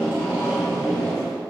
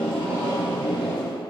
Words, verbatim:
(no speech)